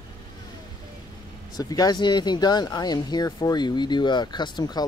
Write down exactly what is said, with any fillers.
So if you guys need anything done, I am here for you. We do uh, custom color